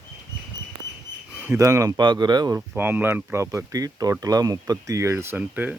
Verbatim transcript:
இதாங்க நம்ம பார்க்குற ஒரு ஃபார்ம்லேண்ட் ப்ராப்பர்ட்டி. டோட்டலாக முப்பத்தி ஏழு சென்ட்டு.